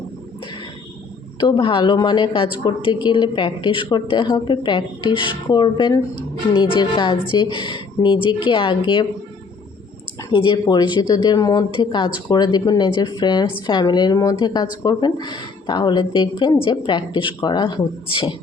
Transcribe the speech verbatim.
তো ভালো মানের কাজ করতে গেলে প্র্যাকটিস করতে হবে। প্র্যাকটিস করবেন, নিজের কাজে নিজেকে আগে নিজের পরিচিতদের মধ্যে কাজ করে দেবেন, নিজের ফ্রেন্ডস ফ্যামিলির মধ্যে কাজ করবেন, তাহলে দেখবেন যে প্র্যাকটিস করা হচ্ছে।